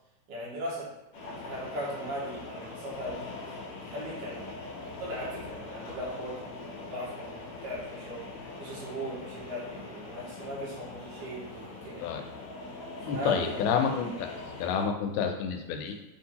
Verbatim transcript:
يعني دراسة الحركات هذه الصفات هذه كانت طلعت فكرة لا هو بعرف تعرف شو وش يسوون وش يدرون ما بيسمعون شيء. طيب كلامك ممتاز كلامك ممتاز بالنسبة لي.